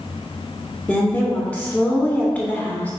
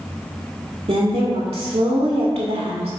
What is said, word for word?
Then they walked slowly up to the house.